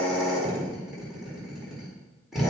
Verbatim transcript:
(no speech)